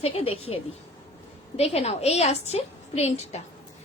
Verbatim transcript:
থেকে দেখিয়ে দিই, দেখে নাও এই আসছে প্রিন্টটা।